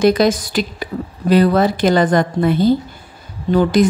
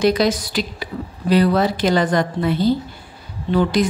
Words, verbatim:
ते काही स्ट्रिक्ट व्यवहार केला जात नाही. नोटीस